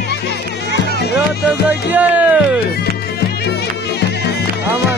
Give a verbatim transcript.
Yo te soy